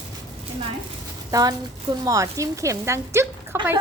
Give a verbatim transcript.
ใช่ไหมตอนคุณหมอจิ้มเข็มดังจึ๊กเข้าไป